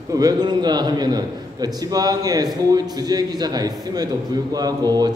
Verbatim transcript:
왜 그런가 하면은 지방에 서울 주재 기자가 있음에도 불구하고